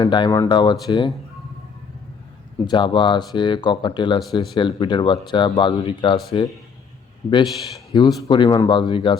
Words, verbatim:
Diamond ডাব আছে, জাবা আছে, ককাটেল আছে, সেলপিটের বাচ্চা, বাজুরিকা আছে, বেশ হিউজ পরিমাণ বাজুরিকা আছে।